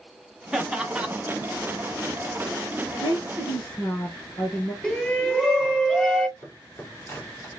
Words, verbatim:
Ice cream snobs are the most